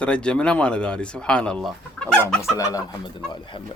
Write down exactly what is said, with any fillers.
ترجى منها ما نداري. سبحان الله. اللهم صل على محمد وآل محمد.